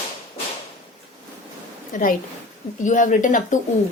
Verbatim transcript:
Right. You have written up to U.